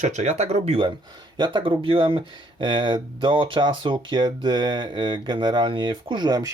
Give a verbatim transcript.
rzeczy. Ja tak robiłem. Ja tak robiłem do czasu, kiedy generalnie wkurzyłem się